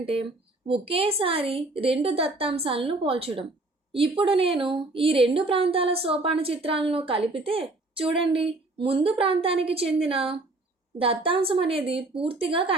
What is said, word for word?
అంటే ఒకేసారి రెండు దత్తాంశాలను పోల్చడం. ఇప్పుడు నేను ఈ రెండు ప్రాంతాల సోపాన చిత్రాలను కలిపితే చూడండి, ముందు ప్రాంతానికి చెందిన దత్తాంశం అనేది పూర్తిగా